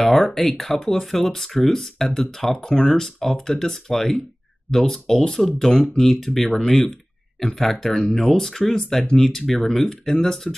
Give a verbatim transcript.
There are a couple of Phillips screws at the top corners of the display. Those also don't need to be removed. In fact, there are no screws that need to be removed in this tutorial.